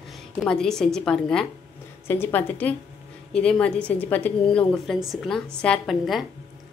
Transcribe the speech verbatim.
இது மாதிரி செஞ்சு பாருங்கள். செஞ்சு பார்த்துட்டு இதே மாதிரி செஞ்சு பார்த்துட்டு நீங்களும் உங்கள் ஃப்ரெண்ட்ஸுக்கெலாம் ஷேர் பண்ணுங்கள்.